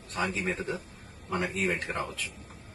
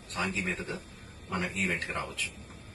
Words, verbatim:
సాంఘీ మీదుగా మన ఈవెంట్కి రావచ్చు.